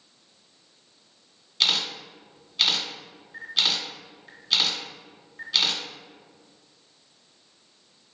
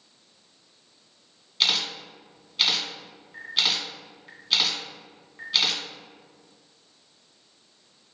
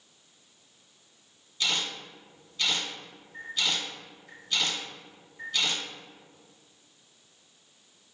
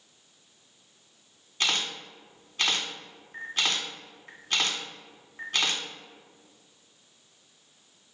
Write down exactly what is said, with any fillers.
(no speech)